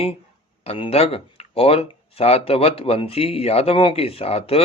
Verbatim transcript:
अंधक और सातवत वंशी यादवों के साथ